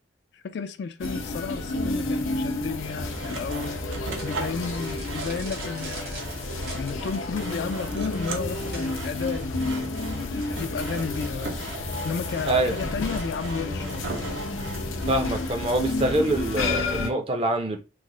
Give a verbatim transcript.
مش فاكر اسم الفيلم الصراحة، بس الفيلم كان شدني يعني. كان أول بيبين بيبين لك إن إن توم كروز بيعمل أفلام إن هو بس أداء يبقى غني بيها، إنما كحاجة ايوه تانية بيعملوا قرش. فاهمك. طب ما هو بيستغل ال- النقطة اللي عنده دي.